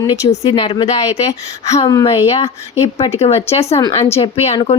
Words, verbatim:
చూసి నర్మద అయితే అమ్మయ్య ఇప్పటికి వచ్చేసాం అని చెప్పి అనుకుంటూ